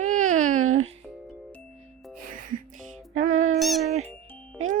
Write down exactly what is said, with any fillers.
Hmm. Hmm.